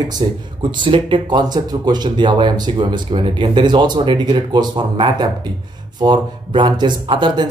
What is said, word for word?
से कुछ selected concept through question दिया हुआ है MCQ MSQ and there is also dedicated course for math एप्टी for branches other than